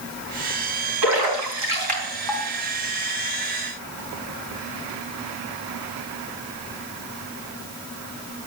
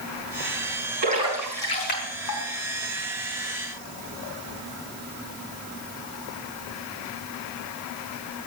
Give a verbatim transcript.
(no speech)